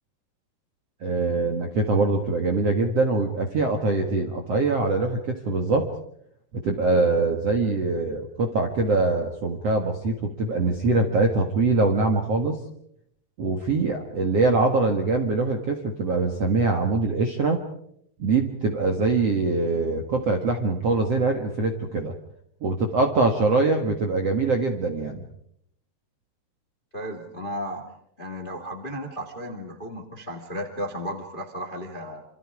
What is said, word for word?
آه، نكهتها برضو بتبقى جميلة جدا، وبيبقى فيها قطعيتين، قطعية على لوح الكتف بالظبط، بتبقى زي قطع كده سمكها بسيط، وبتبقى النسيرة بتاعتها طويلة وناعمة خالص. وفي اللي هي العضلة اللي جنب لوح الكتف بتبقى بنسميها عمود القشرة، دي بتبقى زي قطعة لحم مطولة زي العرق الفريتو كده، وبتتقطع شرايح، بتبقى جميلة جدا يعني. ممتاز. انا يعني لو حبينا نطلع شويه من اللحوم ونخش على الفراخ كده، عشان برضه الفراخ صراحه ليها